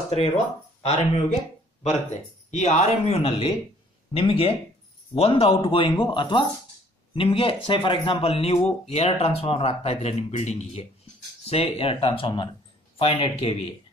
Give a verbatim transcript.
ಹತ್ರ ಇರುವ R M ಯುಗೆ ಬರುತ್ತೆ. ಈ ಆರ್ ಎಂ ಯು ನಲ್ಲಿ ನಿಮಗೆ ಒಂದು ಔಟ್ ಗೋಯಿಂಗು ಅಥವಾ ನಿಮಗೆ ಸೇ ಫಾರ್ ಎಕ್ಸಾಂಪಲ್ ನೀವು ಎರಡು ಟ್ರಾನ್ಸ್ಫಾರ್ಮರ್ ಹಾಕ್ತಾ ಇದ್ರೆ ನಿಮ್ಮ ಬಿಲ್ಡಿಂಗಿಗೆ ಸೇ ಎರಡು transformer five hundred K V